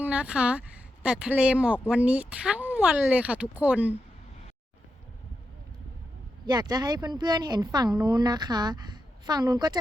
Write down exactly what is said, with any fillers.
นะคะแต่ทะเลหมอกวันนี้ทั้งวันเลยค่ะทุกคนอยากจะให้เพื่อนๆเห็นฝั่งนู้นนะคะฝั่งนู้นก็จะ